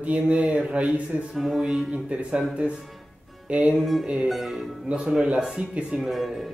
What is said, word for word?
Tiene raíces muy interesantes en, eh, no solo en la psique, sino en